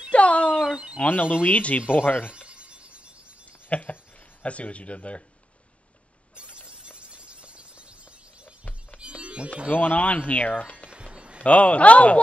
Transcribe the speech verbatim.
Star on the Luigi board. I see what you did there. What's going on here? Oh, oh